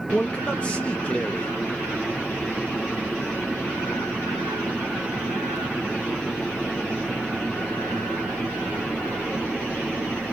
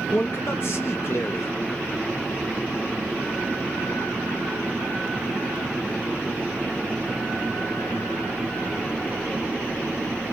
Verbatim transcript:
One cannot see clearly.